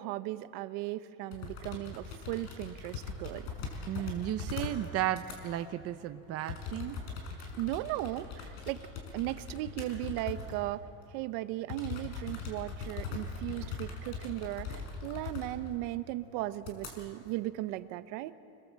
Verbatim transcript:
hobbies away from becoming a full Pinterest girl. Mm, you say that like it is a bad thing? No, no. Like next week you'll be like, uh, hey buddy, I only drink water infused with cucumber, lemon, mint, and positivity. You'll become like that, right?